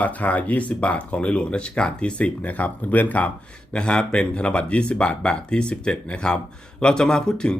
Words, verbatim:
ราคายี่สิบบาทของในหลวงรัชกาลที่สิบนะครับเพื่อนๆครับนะฮะเป็นธนบัตรยี่สิบบาทแบบที่สิบเจ็ดนะครับเราจะมาพูดถึง